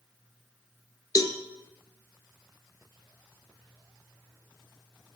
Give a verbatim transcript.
(no speech)